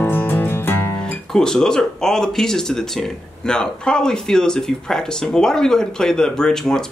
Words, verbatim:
Cool, so those are all the pieces to the tune. Now, it probably feels, if you've practiced them, well, why don't we go ahead and play the bridge once